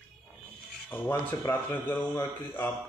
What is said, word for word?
भगवान से प्रार्थना करूँगा कि आप